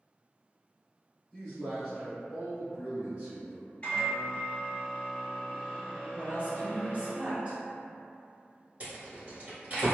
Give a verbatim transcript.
These last have all the brilliance in them. What else can you expect?